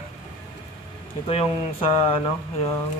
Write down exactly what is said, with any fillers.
Ito yung sa ano, yung